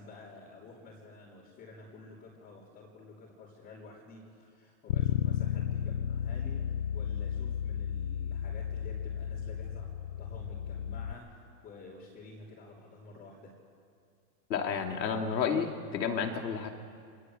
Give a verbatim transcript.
بقى اروح مثلا واشتري انا كل قطعه واختار كل قطعه واشتريها لوحدي وابقى اشوف مثلا حد يجمعها لي، ولا اشوف من الحاجات اللي هي بتبقى نازله جاهزه على بعضها ومتجمعه واشتريها كده على بعضها مره واحده؟ لا يعني انا من رايي تجمع انت كل حاجه،